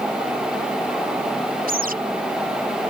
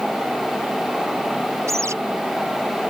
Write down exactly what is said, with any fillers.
(no speech)